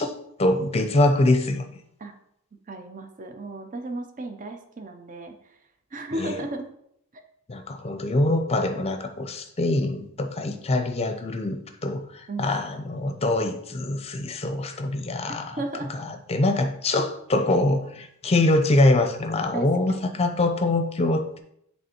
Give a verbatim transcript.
ちょっと別枠ですよね。あ、わかります。もう私もスペイン大好きなんで。ね。なんか本当ヨーロッパでもなんかこうスペインとかイタリアグループと、うん、あの、ドイツ、スイス、オーストリアとかってなんかちょっとこう、毛色違いますね。まあ大阪と東京って